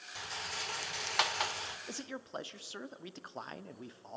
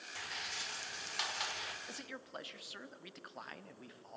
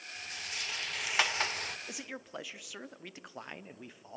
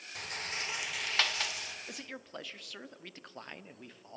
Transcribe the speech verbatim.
Is it your pleasure, sir, that we decline and we fall